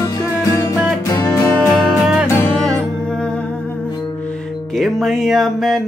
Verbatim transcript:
कि मैया मैं